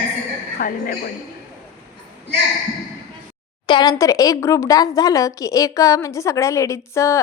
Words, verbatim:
खाली नाही पडली. त्यानंतर एक ग्रुप डान्स झालं की एक म्हणजे सगळ्या लेडीजचं